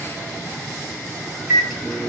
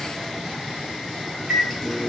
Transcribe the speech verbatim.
(no speech)